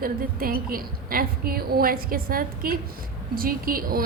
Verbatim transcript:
कर देते हैं कि एफ की ओ एच के साथ कि जी की ओ